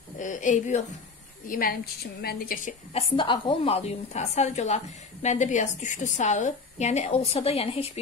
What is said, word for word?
e, eybi yox. Mənimki kimi, mən necə ki, əslində ağ olmalı yumurta. Sadəcə olaraq məndə biraz düşdü sağı. Yəni olsa da, yəni heç bir